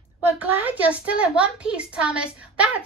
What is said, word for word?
We're glad you're still in one piece, Thomas. That's